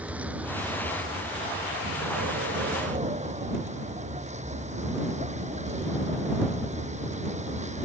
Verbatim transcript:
(no speech)